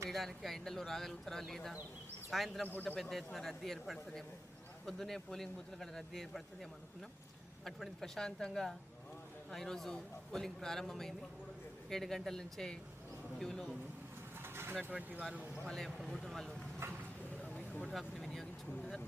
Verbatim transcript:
చేయడానికి ఆ ఎండలో రాగలుగుతారా లేదా, సాయంత్రం పూట పెద్ద ఎత్తున రద్దీ ఏర్పడుతుందేమో, పొద్దునే పోలింగ్ బూత్లు కూడా రద్దీ ఏర్పడుతుందేమో అనుకున్నాం. అటువంటిది ప్రశాంతంగా ఈరోజు పోలింగ్ ప్రారంభమైంది. ఏడు గంటల నుంచే క్యూలో ఉన్నటువంటి వారు వాళ్ళ యొక్క ఓటు వాళ్ళు ఓటు హక్కుని వినియోగించుకుంటున్నారు.